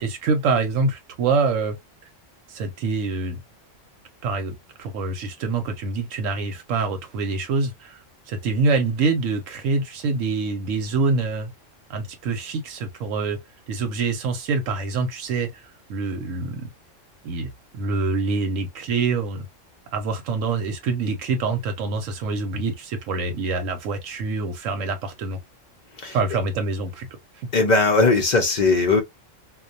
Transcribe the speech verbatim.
Est-ce que, par exemple, toi, heu, ça t'est, heu, par ex pour, heu, justement quand tu me dis que tu n'arrives pas à retrouver des choses, ça t'est venu à l'idée de créer, tu sais, des des zones, heu, un petit peu fixes pour, heu, les objets essentiels? Par exemple, tu sais, le le i le les les clés, heu, avoir tendance est-ce que les clés, par exemple, tu as tendance à souvent les oublier, tu sais, pour les lier à la voiture ou fermer l'appartement? Enfin, fermer ta maison plutôt. Et ben, ouais et ça c'est ouais.